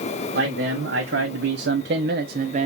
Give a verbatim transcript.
Like them, I tried to be some ten minutes in advance.